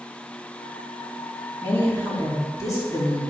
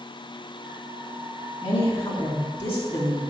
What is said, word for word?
Many inhabit this belief